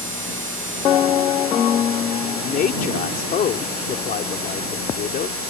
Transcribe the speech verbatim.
Nature, I suppose, replied the wife of the widow.